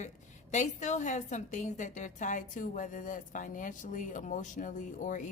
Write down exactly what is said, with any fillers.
They still have some things that they're tied to, whether that's financially, emotionally, or